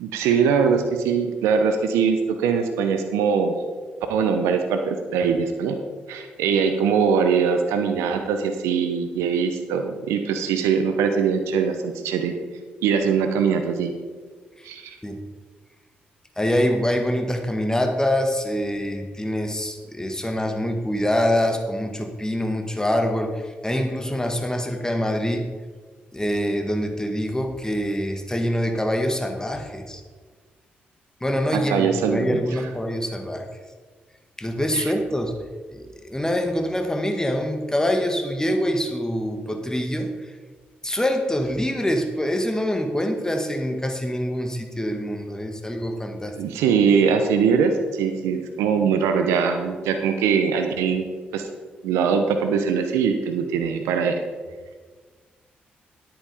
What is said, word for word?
Sí, la verdad es que sí, la verdad es que sí he visto que en España es como, ah, bueno, en varias partes de ahí de España, eh, hay como varias caminatas y así, y he visto, y pues sí, se- me parecería chévere, bastante chévere ir a hacer una caminata así. Sí. Ahí hay, hay bonitas caminatas, eh, tienes eh, zonas muy cuidadas, con mucho pino, mucho árbol. Hay incluso una zona cerca de Madrid eh, donde te digo que está lleno de caballos salvajes. Bueno, no Acá lleno, ya pero hay salvajes. algunos caballos salvajes. Los ves sueltos. Eh, Una vez encontré una familia, un caballo, su yegua y su potrillo, sueltos, libres. Pues eso no lo encuentras en casi ningún sitio del mundo. Es algo fantástico. Sí, así libres, sí, sí, es como muy raro, ya, ya como que alguien, pues, lo adopta por decirlo así, y pues lo tiene para él.